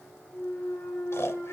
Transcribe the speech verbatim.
(no speech)